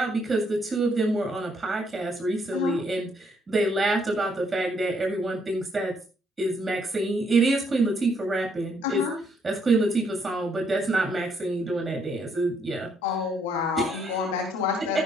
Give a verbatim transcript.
because the two of them were on a podcast recently uh-huh. and they laughed about the fact that everyone thinks that is Maxine. It is Queen Latifah rapping. Uh-huh. It's, that's Queen Latifah's song, but that's not Maxine doing that dance. It, yeah. Oh, wow. I'm going back to watch that.